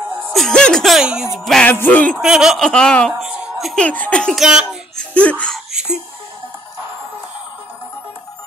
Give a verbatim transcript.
I gotta use the bathroom. I got.